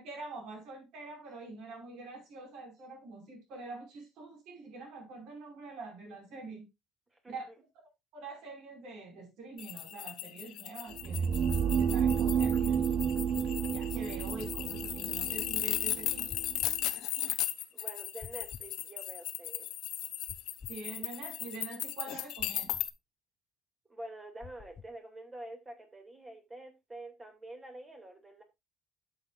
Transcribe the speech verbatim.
que era mamá soltera, pero ahí no era muy graciosa, eso era como sitcom, era muy chistoso, es que ni siquiera me acuerdo el nombre de la, de la serie. Me acuerdo puras series de, de streaming, o sea, las series nuevas que, que salen por Netflix y H B O y cosas así, no sé si ves ese tipo. Bueno, de Netflix yo veo series. Sí, de Netflix, de Netflix, ¿cuál te recomiendo? Bueno, déjame ver, te recomiendo esa que te dije y Dexter, también la ley y el orden.